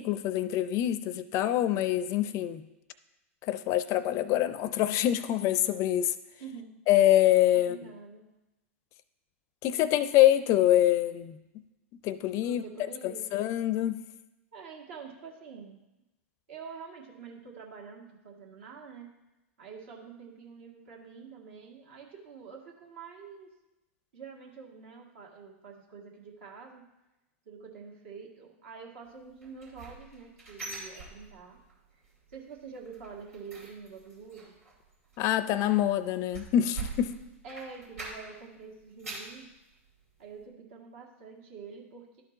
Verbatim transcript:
como fazer entrevistas e tal, mas enfim, quero falar de trabalho agora não, outra hora a gente conversa sobre isso. Uhum. É... O que que você tem feito? É, Tempo No livre, tá tempo livre. descansando? É, então, tipo assim, eu realmente eu também não tô trabalhando, não tô fazendo nada, né? Aí sobra um tempinho livre pra mim também. Aí, tipo, eu fico mais. Geralmente eu, né, eu, fa- eu faço as coisas aqui de casa, tudo que eu tenho feito. Aí eu faço um dos meus hobbies, né? Que é pintar. Não sei se você já ouviu falar daquele livrinho Bob Wood. Ah, tá na moda, né? É, entendeu? Aí eu comprei esse livrinho. Aí eu tô pintando bastante ele, porque